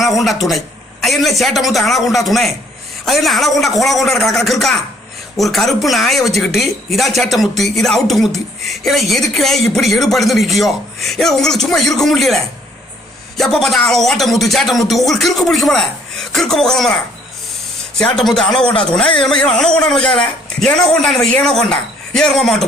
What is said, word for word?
Anaconda துணை. அது என்ன சேட்டை முத்து அனகொண்டா துணை? அது என்ன அனகொண்டா கோலகொண்டா கணக்கு இருக்கா? ஒரு கருப்பு நாயை வச்சுக்கிட்டு இதான் சேட்டை முத்து, இது அவுட்டுக்கு முத்து. ஏன்னா எதுக்கு இப்படி எடுப்படுந்து நிற்கியோ? ஏன்னா உங்களுக்கு சும்மா இருக்க முடியல. எப்போ பார்த்தா அவளை ஓட்ட முத்து சேட்டை முத்து, உங்களுக்கு கிறுக்கு பிடிக்குமல, கிறுக்கு கிளம்புறான். சேட்டை முத்து அனகொண்டா துணை, அனகொண்டான்னு வைக்காத, ஏனோ கொண்டான்னு வை, ஏனோ கொண்டான் ஏறுமா மாட்டோம்.